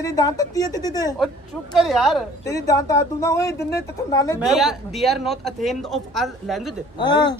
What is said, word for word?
तेरी दांत आती है तेरे और चुप कर यार तेरी दांत आतू ना ओए इतने तो नाले they are they are not ashamed of our language